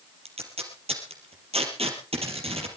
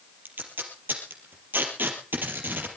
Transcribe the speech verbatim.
(no speech)